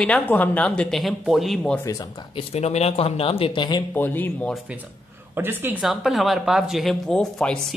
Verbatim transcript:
Phenomena को हम नाम देते हैं पॉलीमॉर्फिज्म का। इस फिनोमेना को हम नाम देते हैं पॉलीमॉर्फिज्म। और जिसकी एग्जांपल हमारे पास जो है वो फाइसी